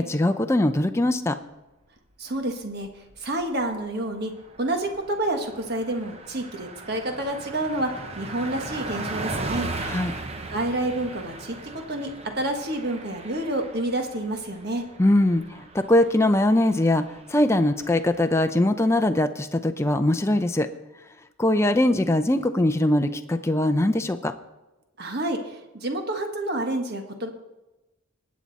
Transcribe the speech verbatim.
違うことに驚きました。そうですね。サイダーのように同じ言葉や食材でも地域で使い方が違うのは日本らしい現象ですね。はい。外来文化が地域ごとに新しい文化やルールを生み出していますよね。うん。たこ焼きのマヨネーズやサイダーの使い方が地元ならでだとしたときは面白いです。こういうアレンジが全国に広まるきっかけは何でしょうか？はい。地元発のアレンジやこと